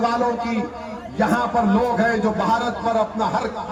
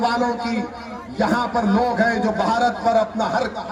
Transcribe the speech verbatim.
वालों की यहाँ पर लोग हैं जो भारत पर अपना हर